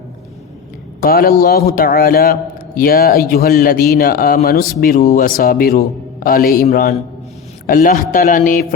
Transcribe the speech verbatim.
قال الله تعالى يا أيها الذين آمنوا اصبروا وصابروا آل عمران। اللہ تعالیٰ نے